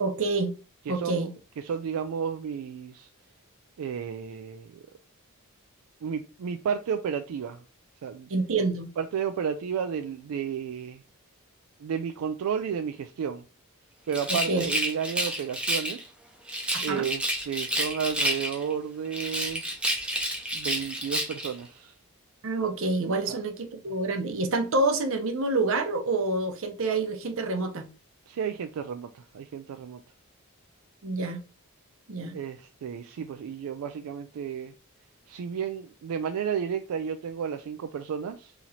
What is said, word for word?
Ok, que ok. son, que son digamos, mis, eh, mi, mi parte operativa, o sea, Entiendo. parte operativa del, de, de mi control y de mi gestión. Pero Ok. aparte, en el área de operaciones, Ajá. este, son alrededor de veintidós personas. Ah, ok. Igual es un Ajá. equipo grande. ¿Y están todos en el mismo lugar o gente hay gente remota? Sí, hay gente remota, hay gente remota. Ya, ya. Este, sí, pues, y yo básicamente, si bien de manera directa yo tengo a las cinco personas,